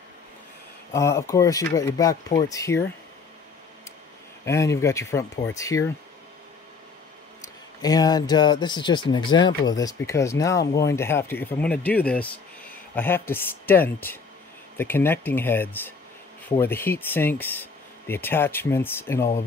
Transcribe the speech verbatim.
Uh, of course, you've got your back ports here. And you've got your front ports here. And uh, this is just an example of this, because now I'm going to have to, if I'm going to do this, I have to stent the connecting heads for the heat sinks, the attachments, and all of